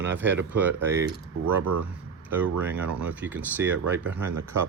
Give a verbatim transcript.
And I've had to put a rubber O-ring, I don't know if you can see it, right behind the cup